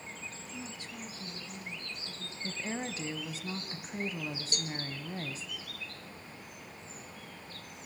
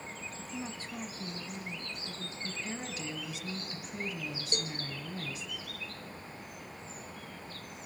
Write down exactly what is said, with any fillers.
I'm not talking about if Eridu was not the cradle of the Sumerian race,